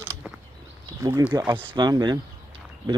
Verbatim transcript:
Bugünkü asistanım benim.